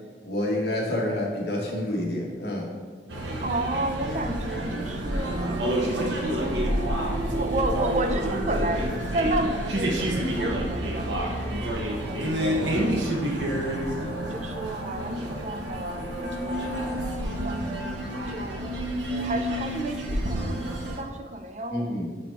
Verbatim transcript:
我应该算是还比较清楚一点，嗯。哦，我感觉就是我我我之前本来在那。She said she's gonna be here like eight o'clock. And then Amy should be here. 还是还是没去，当时可能要。嗯